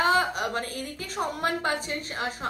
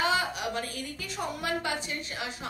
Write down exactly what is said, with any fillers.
মানে এদিকে সম্মান পাচ্ছেন,